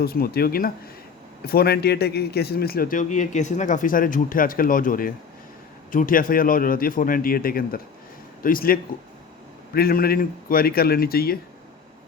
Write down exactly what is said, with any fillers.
उसमें होती होगी ना, फोर नाइन्टी एट के केसेस में इसलिए होती होगी ये केसेस ना काफ़ी सारे झूठे आजकल लॉज हो रहे हैं, झूठी एफ आई आर लॉज हो जाती है फोर नाइन्टी एट के अंदर, तो इसलिए प्रिलिमिनरी इंक्वायरी कर लेनी चाहिए